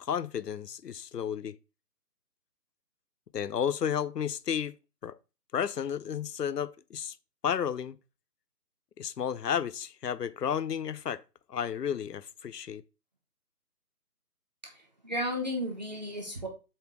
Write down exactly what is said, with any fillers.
confidence is slowly. Then also help me stay pr- present instead of spiraling. Small habits have a grounding effect I really appreciate. Grounding really is what